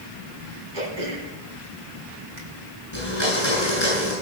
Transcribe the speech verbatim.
(no speech)